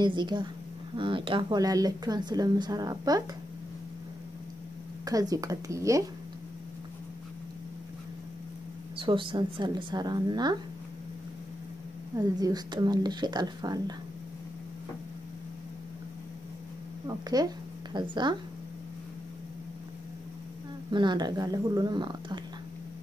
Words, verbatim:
እዚህ ጋር ጫፏ ላይ ያለችውን ስለምሰራበት ከዚህ ቀጥዬ ሶስት ሰንሰል ሰራና እዚህ ውስጥ መልሼ ጠልፋለሁ ኦኬ ከዛ ምን አደርጋለሁ ሁሉንም አወጣለሁ